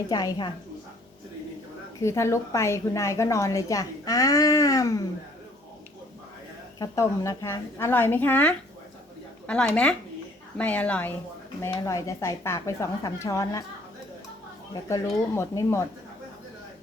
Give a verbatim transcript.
ใจค่ะคือถ้าลุกไปคุณนายก็นอนเลยจ้ะอ้ามข้าวต้มนะคะอร่อยไหมคะอร่อยไหมไม่อร่อยไม่อร่อยจะใส่ปากไปสองสามช้อนละเดี๋ยวก็รู้หมดไม่หมด